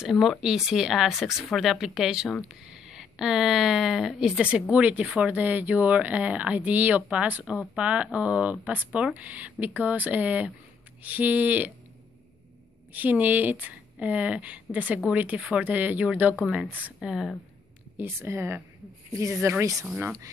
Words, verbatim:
more easy access for the application. Uh, is the security for the your uh, I D or pass or, pa or passport, because uh, he he needs uh, the security for the your documents. Uh, is uh, this is the reason, no?